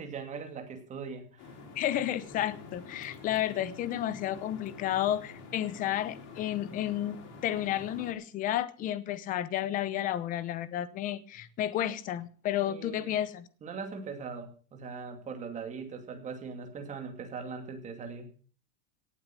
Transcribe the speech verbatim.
Ya no eres la que estudia. Exacto. La verdad es que es demasiado complicado pensar en, en terminar la universidad y empezar ya la vida laboral. La verdad me, me cuesta, pero ¿tú qué Y piensas? no la has empezado, o sea, por los laditos o algo así, no has pensado en empezarla antes de salir.